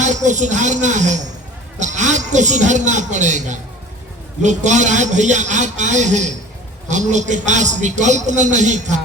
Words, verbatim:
को सुधारना है तो आपको सुधरना पड़ेगा। लोग कह रहा है भैया आप आए हैं, हम लोग के पास विकल्प न नहीं था।